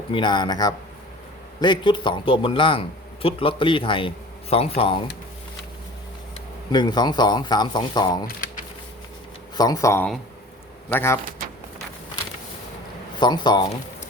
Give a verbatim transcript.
มีนานะครับเลขชุดสองตัวบนล่างชุดลอตเตอรี่ไทยสองสองหนึ่งสองสองสามสองสองสองสองนะครับสองสอง